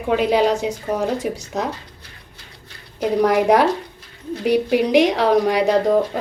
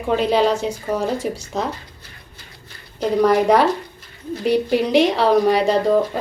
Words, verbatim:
పకోడీలు ఎలా చేసుకోవాలో చూపిస్తా. ఇది మైదా, బీ పిండి అవును మైదా దో